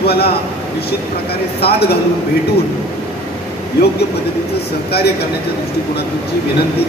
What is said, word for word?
मला निश्चित प्रकारे साथ घालून भेटून योग्य पद्धतीचं सहकार्य करण्याच्या दृष्टिकोनातून विनंती